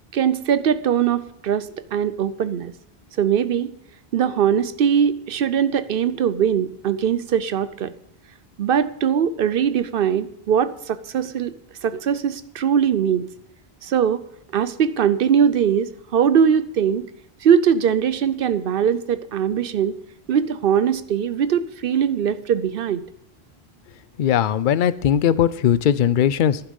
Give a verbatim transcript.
can set a tone of trust and openness. So maybe the honesty shouldn't aim to win against the shortcut, but to redefine what success, success is truly means. So as we continue this, how do you think future generation can balance that ambition with honesty without feeling left behind? Yeah, when I think about future generations,